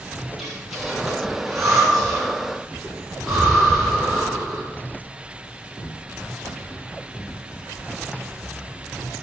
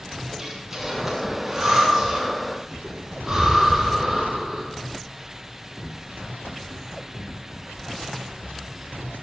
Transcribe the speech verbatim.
(no speech)